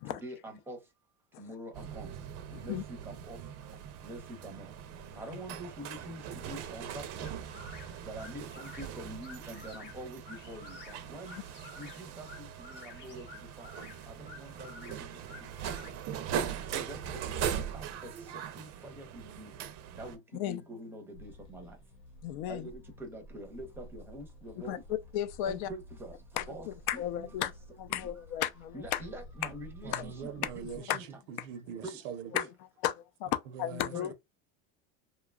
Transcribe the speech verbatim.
Today I'm off. Tomorrow I'm on. Next week I'm off. Next week I'm on. I don't want you to listen to this on Saturday, but I need something from you and then I'm always before you. But when you give something to me, I'm nowhere to be found. I don't want that really. That will keep me going all the days of my life. Amen. I need to pray that prayer. Lift up your hands. Your hands. Let, let my relationship with you be solid.